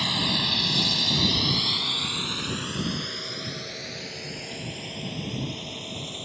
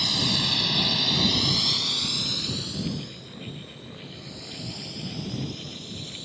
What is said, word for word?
(no speech)